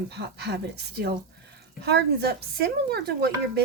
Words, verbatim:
Pop habit still hardens up similar to what your